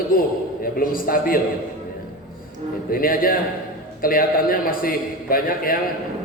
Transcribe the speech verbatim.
teguh, ya belum stabil. Ya. Itu ini aja kelihatannya masih banyak yang